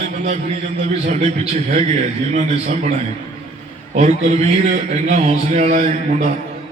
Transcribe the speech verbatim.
ਬੰਦਾ ਕਰੀ ਜਾਂਦਾ ਵੀ ਸਾਡੇ ਪਿੱਛੇ ਹੈਗੇ ਆ ਜੀ, ਉਹਨਾਂ ਨੇ ਸਾਂਭਣਾ ਹੈ। ਔਰ ਕੁਲਵੀਰ ਇੰਨਾ ਹੌਸਲੇ ਵਾਲਾ ਹੈ ਮੁੰਡਾ,